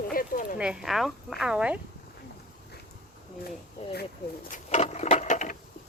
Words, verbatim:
เฮ็ดตัวนึงนี่เอามาเอาไว้นี่เออเฮ็ดผึ่ง